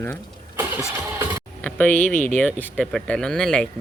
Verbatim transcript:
അപ്പോൾ ഈ വീഡിയോ ഇഷ്ടപ്പെട്ടാൽ ഒന്ന് ലൈക്ക്